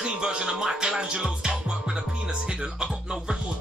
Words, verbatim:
Clean version of Michelangelo's artwork with a penis hidden. I got no record